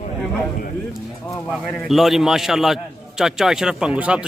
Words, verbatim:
लो जी माशाल्लाह चाचा अशरफ पंगू साहब